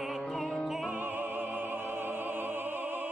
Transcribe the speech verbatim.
(no speech)